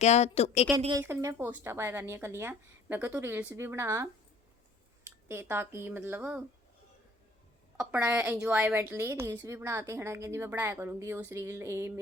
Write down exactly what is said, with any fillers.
क्या तू ਇਹ ਕਹਿੰਦੀ ਇਸ ਮੈਂ ਪੋਸਟਾਂ ਪਾਇਆ ਕਰਨੀਆਂ ਕੱਲੀਆਂ ਮੈਂ ਕਿਹਾ ਤੂੰ ਰੀਲਸ ਵੀ ਬਣਾ ਤੇ ਤਾਂ ਕਿ ਮਤਲਬ अपना इंजॉयमेंट लिए रील्स भी बनाते हैं ना, कहती मैं बनाया करूँगी उस रील